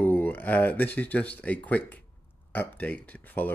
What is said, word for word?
Uh, this is just a quick update following